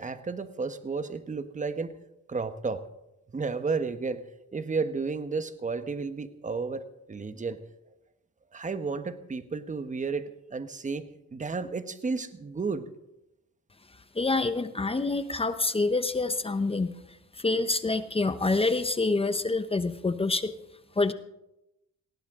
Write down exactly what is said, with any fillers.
After the first wash, it looked like a crop top. Never again. If we are doing this, quality will be our religion. I wanted people to wear it and say, damn, it feels good. Yeah, even I like how serious you're sounding. Feels like you already see yourself as a photo shoot. What